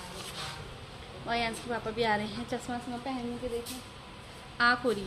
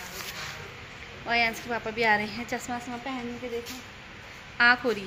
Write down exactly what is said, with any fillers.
और यहाँ से पापा भी आ रहे हैं, चश्मा वश्मा पहन के देखो आँख हो रही है।